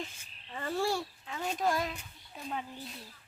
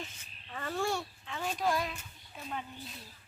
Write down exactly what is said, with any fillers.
আমি আমি তো একটা বান্ডি দিই।